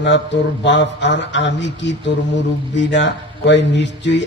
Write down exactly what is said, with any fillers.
না তোর বাপ আর আমি কি তোর মুরব্বি না? কয় নিশ্চয়ই